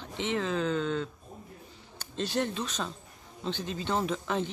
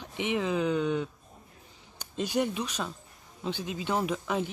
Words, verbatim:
et, euh, et gel douche. Donc c'est des bidons de un litre.